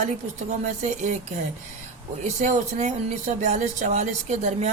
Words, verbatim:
वाली पुस्तकों में से एक है। इसे उसने उन्नीस सौ बयालीस चवालीस के दरमियान